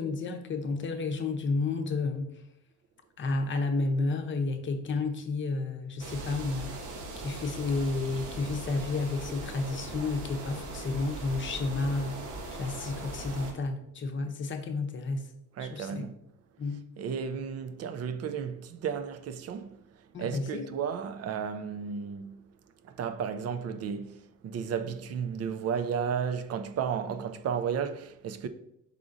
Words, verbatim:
Me dire que dans telle région du monde, heu, à à la même heure, il y a quelqu'un qui, heu, je sais pas moi, qui fait ses qui vit sa vie avec ses traditions et qui est pas forcément dans le schéma classique occidental, tu vois? C'est ça qui m'intéresse, Ouais, je sais. carrément. Mmh. Et mmh, tiens, je voulais te poser une petite dernière question. Ouais, Est-ce que vas-y. toi, tu as par exemple des, des habitudes de voyage? Quand tu pars en, quand tu pars en voyage, est-ce que